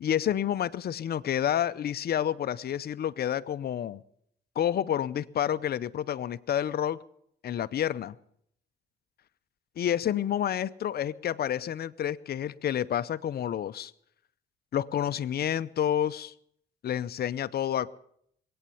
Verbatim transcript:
Y ese mismo maestro asesino queda lisiado, por así decirlo, queda como cojo por un disparo que le dio protagonista del Rock en la pierna. Y ese mismo maestro es el que aparece en el tres, que es el que le pasa como los, los conocimientos, le enseña todo a